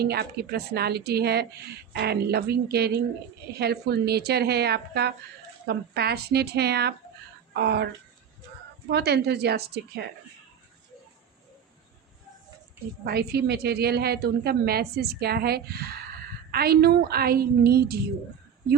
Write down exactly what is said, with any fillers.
आपकी पर्सनालिटी है and loving, caring, helpful nature है आपका, कंपैशनेट हैं आप और बहुत एंथुजियास्टिक है। एक वाइफी मटेरियल है, तो उनका मैसेज क्या है? I know I need you.